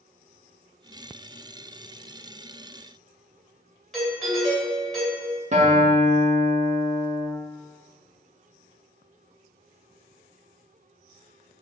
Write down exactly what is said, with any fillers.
(no speech)